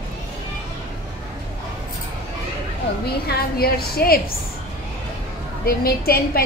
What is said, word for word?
Oh, we have here shapes. They've made ten